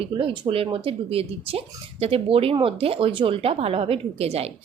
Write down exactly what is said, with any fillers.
এগুলো এই ঝোলের মধ্যে ডুবিয়ে দিচ্ছে যাতে বড়ির মধ্যে ওই ঝোলটা ভালোভাবে ঢুকে যায়।